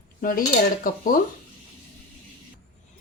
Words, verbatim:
ನೋಡಿ ಎರಡು ಕಪ್ಪು.